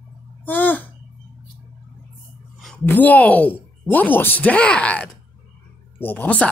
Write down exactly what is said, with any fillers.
Huh? Whoa! What was that? Whoa, what was that?